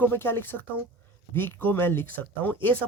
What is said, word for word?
को मैं क्या लिख सकता हूँ, v को मैं लिख सकता हूँ a